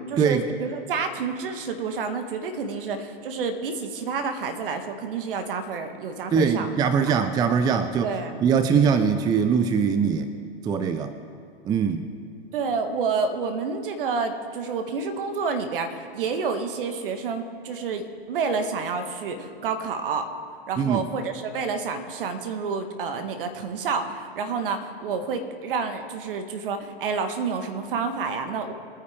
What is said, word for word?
就是比对。如说家庭支持度上，那绝对肯定是就是比起其他的孩子来说，肯定是要加分儿有加分儿项，对，加分儿项加分儿项，就比对。较倾向于去录取你做这个，嗯。对，我我们这个就是我平时工作里边儿也有一些学生，就是为了想要去高考，然后或者嗯。是为了想想进入呃那个藤校，然后呢，我会让就是就说，哎，老师你有什么方法呀？那